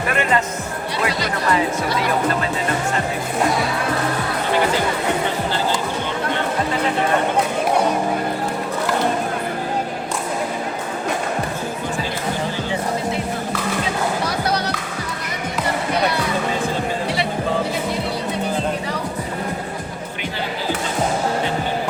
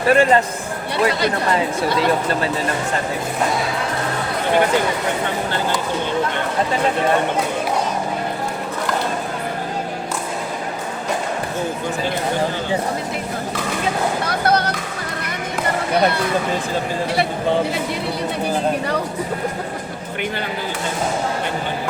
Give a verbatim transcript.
Pero last work ko naman, so day off naman na ng Sunday sa Sunday. Kasi work from home na rin na ito. At talaga ako. Tawa-tawa ka sa nakaraan. Nilagiri yung nagiging daw. Free na lang daw yung ten months.